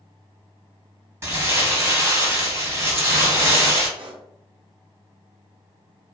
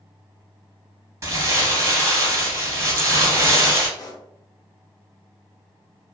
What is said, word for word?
(no speech)